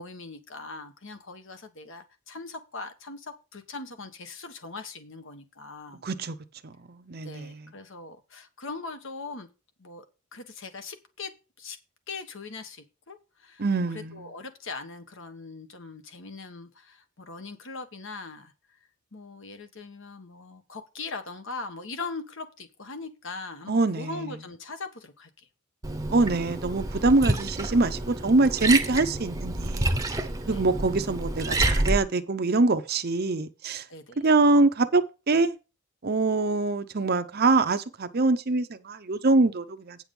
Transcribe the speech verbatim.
모임이니까 그냥 거기 가서 내가 참석과 참석 불참석은 제 스스로 정할 수 있는 거니까. 그쵸, 그쵸. 네. 네네. 그래서 그런 걸 좀 뭐 그래도 제가 쉽게 쉽게 조인할 수 있고 뭐 그래도 음. 어렵지 않은 그런 좀 재밌는 뭐 러닝 클럽이나 뭐 예를 들면 뭐 걷기라든가 뭐 이런 클럽도 있고 하니까 한번 어 고런 걸 네. 좀 찾아보도록 할게요. 어 네. 너무 부담 가지시지 마시고 정말 재밌게 할 수 있는 일 그리고 네. 뭐 거기서 뭐 내가 잘해야 되고 뭐 이런 거 없이 네네. 그냥 가볍게 어 정말 가 아주 가벼운 취미 생활 요 정도로 그냥